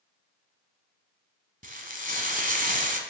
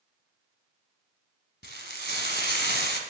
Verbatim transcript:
(no speech)